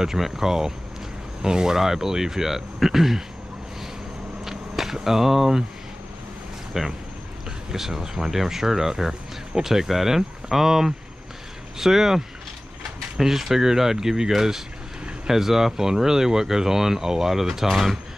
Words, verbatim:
judgment call on what I believe yet. um, damn. Guess I left my damn shirt out here. We'll take that in. Um, so yeah, I just figured I'd give you guys heads up on really what goes on a lot of the time.